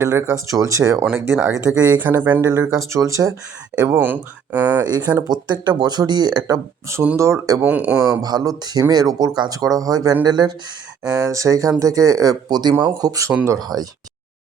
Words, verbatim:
প্যান্ডেলের কাজ চলছে, অনেক দিন আগে থেকেই এখানে প্যান্ডেলের কাজ চলছে এবং এখানে প্রত্যেকটা বছরই একটা সুন্দর এবং ভালো থিমের ওপর কাজ করা হয় প্যান্ডেলের, সেইখান থেকে প্রতিমাও খুব সুন্দর হয়।